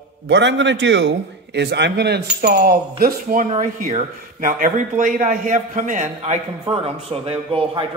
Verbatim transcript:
what I'm gonna do is I'm gonna install this one right here. Now, every blade I have come in, I convert them so they'll go hydraulic.